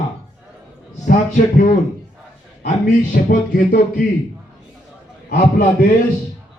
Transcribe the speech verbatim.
साक्ष ठेवून आम्ही शपथ घेतो की आपला देश